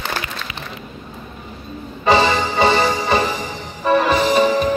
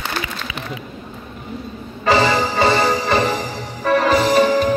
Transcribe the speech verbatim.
(no speech)